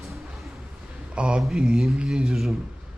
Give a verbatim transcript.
Abi yemin ediyorum